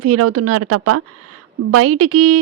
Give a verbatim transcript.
feel అవుతున్నారు తప్ప బయటికి